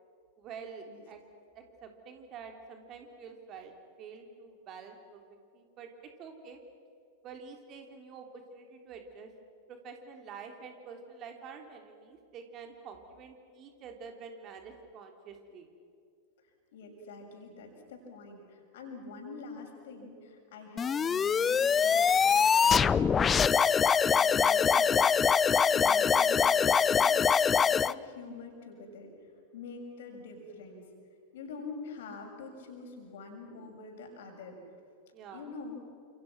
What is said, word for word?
Well, ac- accepting that sometimes you'll fail, fail to balance perfectly, but it's okay. Well, each day is a new opportunity to adjust. Professional life and personal life aren't enemies, they can complement each other when managed consciously. Exactly, that's the point. And one last thing, I think mental health isn't just about mental health, it's about bringing humor together. Make the difference. You don't have to choose one over the other. You Yeah. know,